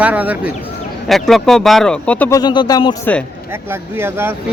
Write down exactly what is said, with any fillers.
বারো হাজার পিস। এক লক্ষ বারো। কত পর্যন্ত দাম উঠছে? এক লাখ দুই হাজার।